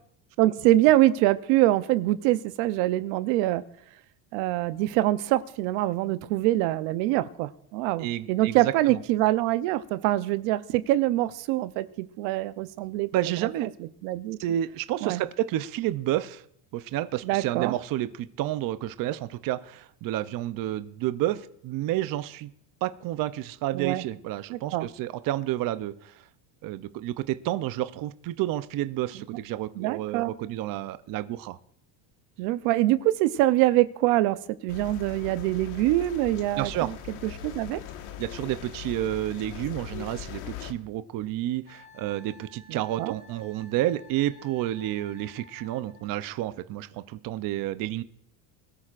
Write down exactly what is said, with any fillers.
Donc c'est bien, oui, tu as pu, heu, en fait, goûter, c'est ça que j'allais demander, heu heu, différentes sortes finalement avant de trouver la la meilleure, quoi. Waouh et E donc il y a pas exactement. l'équivalent ailleurs? T enfin, je veux dire, c'est quel morceau en fait qui pourrait ressembler Bah, j'ai peut-être en France? jamais Mais tu m'as dit c'est je pense ce ouais. serait peut-être le filet de bœuf, au final, parce que c'est un des D'accord. morceaux les plus tendres que je connaisse, en tout cas de la viande de de bœuf, mais j'en suis pas convaincu, ce sera à Ouais, vérifier. Voilà, je pense que d'accord. c'est en termes de voilà, de, heu, de co le côté tendre, je le retrouve plutôt dans le filet de bœuf, ce côté que j'ai rec re D'accord. reconnu dans la la goujat. Je vois et du coup, c'est servi avec quoi alors cette viande? Il y a des légumes, il y Bien a sûr. quel quelque chose avec? Il y a toujours des petits, heu, légumes, en général, c'est des petits brocolis, heu, des petites carottes D'accord. en en rondelles et pour les, heu, les féculents, donc on a le choix en fait. Moi, je prends tout le temps des, heu, des lignes